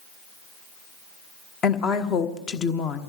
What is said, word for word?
And I hope to do mine.